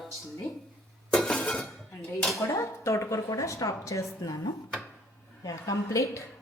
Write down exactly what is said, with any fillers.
వచ్చింది. అండ్ ఇది కూడా తోటకూర కూడా స్టాప్ చేస్తున్నాను. Yeah complete.